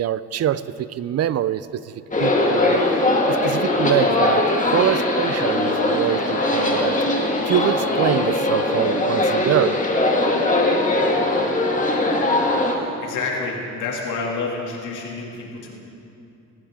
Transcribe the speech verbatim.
or chair-specific memory-specific uh, specific method for specialized work to explain the so-called considered. Exactly. That's why I love introducing new people to it.